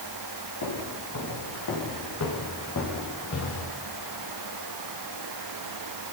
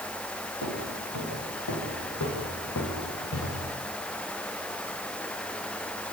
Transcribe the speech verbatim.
(no speech)